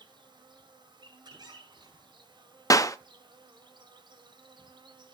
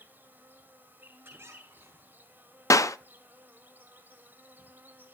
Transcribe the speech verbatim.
(no speech)